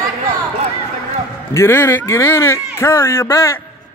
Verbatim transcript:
Get in it, get in it. Curry, you're back.